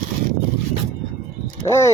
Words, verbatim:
Hey!